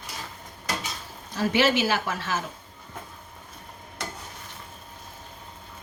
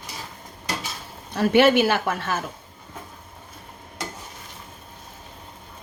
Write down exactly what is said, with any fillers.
અને ભેળવી નાખવાનું સારું.